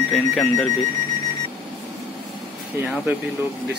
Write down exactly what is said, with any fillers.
train के अंदर भी यहाँ पे भी लोग